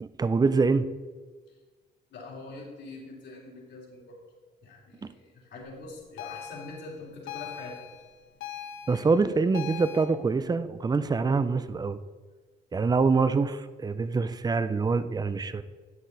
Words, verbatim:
طب وبيتزا ان؟ لا، هو يدي بيتزا ان بالجزمة برضه. يعني حاجة، بص، يا احسن بيتزا انت ممكن تاكلها في حياتك. بس هو بيتزا ان البيتزا بتاعته كويسه وكمان سعرها مناسب قوي. يعني انا اول مره اشوف بيتزا بالسعر اللي هو يعني مش